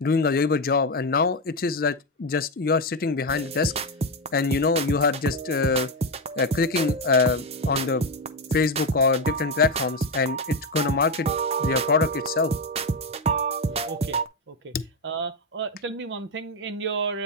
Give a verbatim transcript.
doing a labor job, and now it is that just you are sitting behind the desk, and you know you are just uh, uh, clicking uh, on the Facebook or different platforms, and it's gonna market their product itself. Okay, okay. Uh, uh, tell me one thing. In your